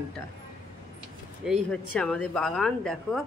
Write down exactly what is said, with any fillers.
এই হচ্ছে আমাদের বাগান, দেখো